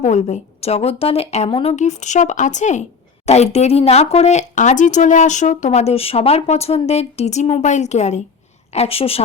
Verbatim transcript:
বলবে জগদ্দলে এমনও gift shop আছে। তাই দেরি না করে আজই চলে আসো তোমাদের সবার পছন্দের ডিজি মোবাইল কেয়ারে। একশো